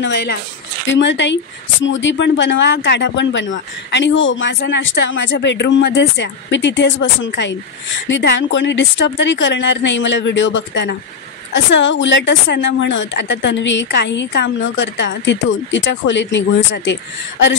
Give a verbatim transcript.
बनवायला. विमलताई, स्मूदी पण बनवा, काढा पण बनवा. आणि हो, माझा नाश्ता माझ्या बेडरूममध्येच द्या, मी तिथेच बसून खाईन. निदान कोणी डिस्टर्ब तरी करणार नाही मला व्हिडिओ बघताना. असं उलट असताना म्हणत आता तन्वी काही काम न करता तिथून तिच्या खोलीत निघून जाते.